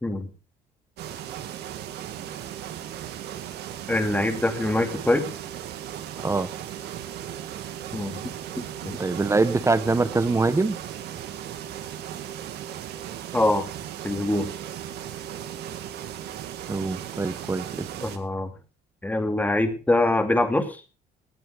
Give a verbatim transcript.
مم. اللعيب ده في اليونايتد طيب؟ اه. مم. طيب اللعيب بتاعك ده مركزه مهاجم؟ اه في الهجوم. أوه. طيب كويس. آه. اللعيب ده بيلعب نص؟